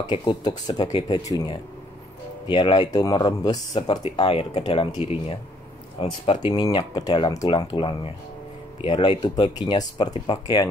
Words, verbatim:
pakai kutuk sebagai bajunya. Biarlah itu merembes seperti air ke dalam dirinya, dan seperti minyak ke dalam tulang-tulangnya. Biarlah itu baginya seperti pakaian